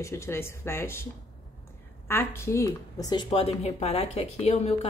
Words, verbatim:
Deixa eu tirar esse flash. Aqui, vocês podem reparar que aqui é o meu